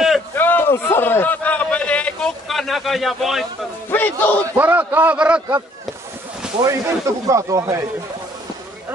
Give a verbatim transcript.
Tossari! Takapeili ei kukaan näköjään voittanut! Vitut! Varakaa, varakaa! Voi vittu, kuka tuo heitti?